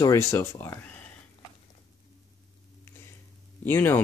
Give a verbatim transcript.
Story so far. You know